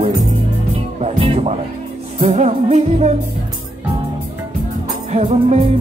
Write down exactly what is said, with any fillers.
Back to my life. Said I'm leaving, haven't made